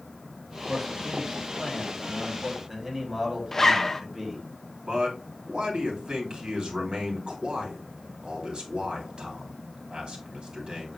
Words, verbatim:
Of course, it's Phoenix's plan, more important than any model plan could be. But why do you think he has remained quiet all this while, Tom? Asked Mister Damon.